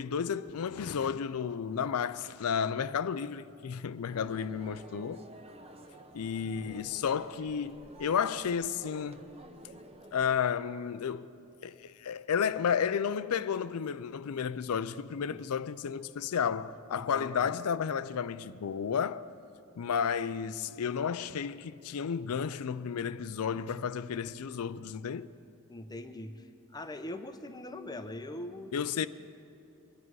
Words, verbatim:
dois, um episódio no, na Max, na, no Mercado Livre, que o Mercado Livre me mostrou. E só que eu achei assim. Um, eu, ela, ele não me pegou no primeiro, no primeiro episódio. Acho que o primeiro episódio tem que ser muito especial. A qualidade estava relativamente boa, mas eu não achei que tinha um gancho no primeiro episódio para fazer eu querer assistir os outros, entende? Entendi. Cara, eu gostei muito da novela. Eu, eu sei.